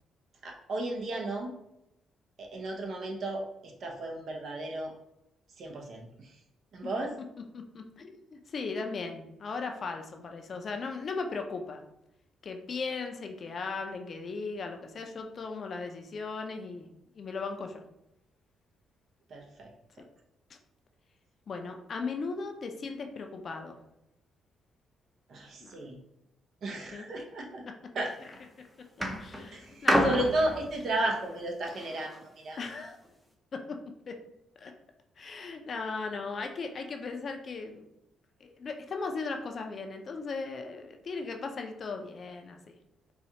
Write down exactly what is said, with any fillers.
Ah, hoy en día no, en otro momento esta fue un verdadero cien por ciento. ¿Vos? Sí, también. Ahora falso para eso. O sea, no, no me preocupa. Que piensen, que hablen, que digan, lo que sea. Yo tomo las decisiones y, y me lo banco yo. Perfecto. Sí. Bueno, a menudo te sientes preocupado. Ay, sí. No, sobre todo este trabajo que lo está generando, mira. No, no, hay que, hay que pensar que estamos haciendo las cosas bien, entonces tiene que pasar todo bien, así.